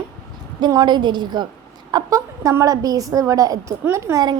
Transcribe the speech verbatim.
ഇതിങ്ങോട്ടേക്ക് തിരിക്കുക. അപ്പം നമ്മളെ പീസ് ഇവിടെ എത്തും. എന്നിട്ട് നേരെ